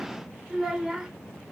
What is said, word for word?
Mama.